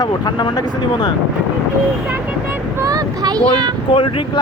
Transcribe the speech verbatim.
খাবো ঠান্ডা মান্ডা কিছু নিব না কোল্ড ড্রিঙ্ক